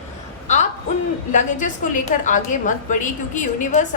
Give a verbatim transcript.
आप उन लगेजेस को लेकर आगे मत बढ़िए, क्योंकि यूनिवर्स